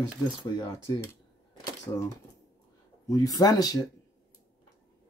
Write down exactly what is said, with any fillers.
It's just for y'all too. So when you finish it,